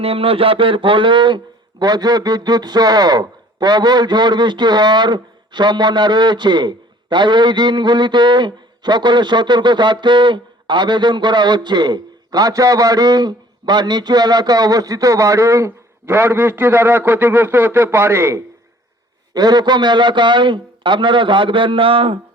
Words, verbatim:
নিম্নচাপের ফলে বজ্র বিদ্যুৎ সহ প্রবল ঝড় বৃষ্টি হওয়ার সম্ভাবনা রয়েছে। তাই এই দিনগুলিতে সকলে সতর্ক থাকতে আবেদন করা হচ্ছে। কাঁচা বাড়ি বা নিচু এলাকা অবস্থিত বাড়ি ঝড় বৃষ্টি দ্বারা ক্ষতিগ্রস্ত হতে পারে। এরকম এলাকায় আপনারা থাকবেন না।